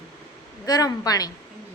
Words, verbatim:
ગરમ પાણી